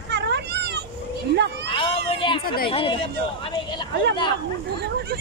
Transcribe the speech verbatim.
Karon. Ila. Unsa day? Ala.